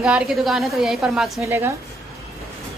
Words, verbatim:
श्रृंगार की दुकान है तो यहीं पर मास्क मिलेगा।